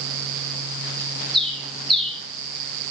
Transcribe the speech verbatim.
(no speech)